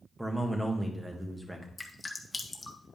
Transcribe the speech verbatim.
For a moment only did I lose rec-